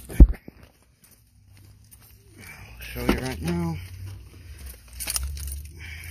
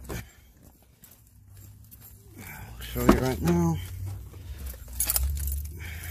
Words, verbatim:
I'll show you right now.